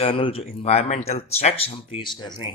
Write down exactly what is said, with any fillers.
external जो environmental threats हम face कर रहे हैं